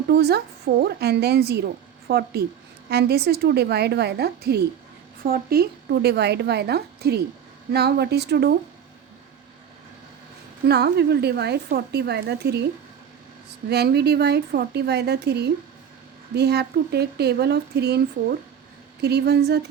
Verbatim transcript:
two is a four and then zero, forty, and this is to divide by the three, forty to divide by the three. Now what is to do? Now we will divide forty by the three. When we divide forty by the three, we have to take table of three and four. three ones are